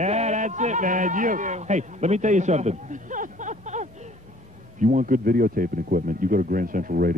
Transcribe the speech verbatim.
Yeah, that's it, man. You. Hey, let me tell you something. If you want good videotaping equipment, you go to Grand Central Radio.